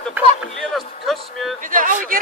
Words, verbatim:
Lélast köss mér